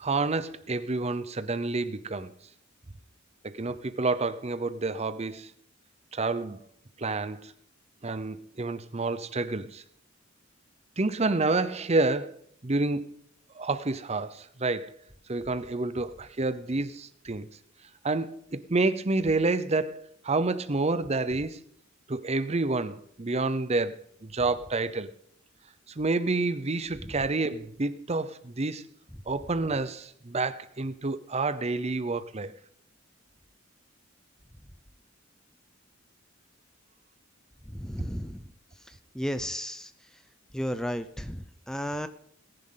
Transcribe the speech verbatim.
honest everyone suddenly becomes. Like, you know, people are talking about their hobbies, travel plans, and even small struggles. Things were never here during office hours, right? So we can't able to hear these things. And it makes me realize that how much more there is to everyone beyond their job title. So maybe we should carry a bit of this openness back into our daily work life. Yes, you're right. And